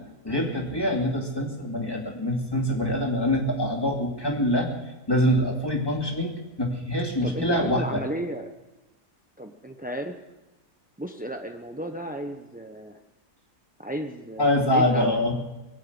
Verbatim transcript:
غير كافيه ان انت تستنسخ بني ادم، ان انت تستنسخ بني ادم لان انت اعضائه كامله لازم تبقى فولي فانكشنينج، ما فيهاش مشكله واحده. عمليه. طب انت عارف، بص لا الموضوع ده عايز عايز عايز قعده